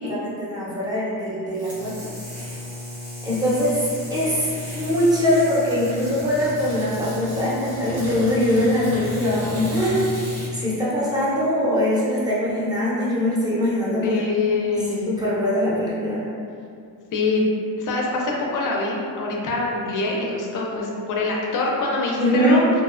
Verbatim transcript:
tener afuera de de de la clase. Entonces, es muy chévere porque incluso juegan con la facultad de uno y uno en la que se va, "Mm, sí está pasando o él se lo está imaginando, yo me lo estoy imaginando bien". Sí. Superbuena la película. Sí, ¿sabes? Hace poco la vi, ahorita googleé y justo, pues, por el actor, cuando me dijiste: "Veo" Ujú.